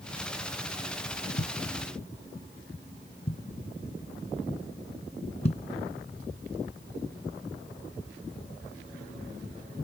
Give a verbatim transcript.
(no speech)